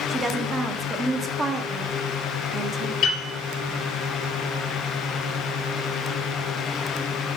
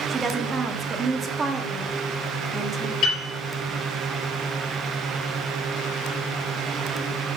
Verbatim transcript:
She doesn't bounce, but moves quietly. Empty.